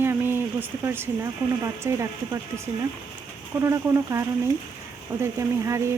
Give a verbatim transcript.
আমি বুঝতে পারছি না, কোনো বাচ্চাই রাখতে পারতেছি না, কোনো না কোনো কারণেই ওদেরকে আমি হারিয়ে